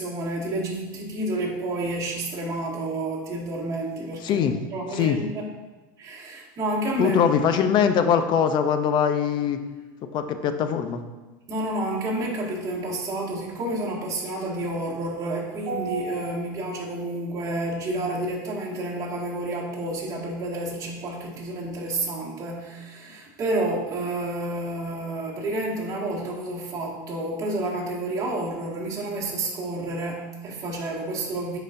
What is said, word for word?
Ti leggi tutti i titoli e poi esci stremato, ti addormenti perché è Sì, troppo sì. niente. No, anche a Tu me. trovi facilmente qualcosa quando vai su qualche piattaforma? No, no, no, anche a me è capitato in passato, siccome sono appassionata di horror e quindi eh, mi piace comunque girare direttamente nella categoria apposita per vedere se c'è qualche titolo interessante. Però eh, praticamente una volta cosa ho fatto? Ho preso la categoria horror, mi sono messo a scorrere e facevo, questo l'ho visto.